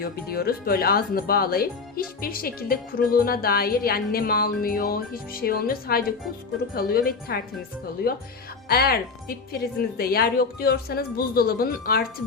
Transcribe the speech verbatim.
biliyoruz. Böyle ağzını bağlayıp hiçbir şekilde kuruluğuna dair yani nem almıyor, hiçbir şey olmuyor. Sadece kuskuru kalıyor ve tertemiz kalıyor. Eğer dip frizinizde yer yok diyorsanız buzdolabının artı